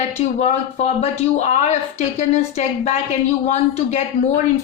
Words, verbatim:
that you worked for, but you are taken a step back and you want to get more information